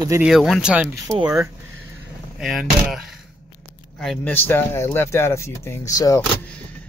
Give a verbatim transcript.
the video one time before, and uh, I missed out. I left out a few things. So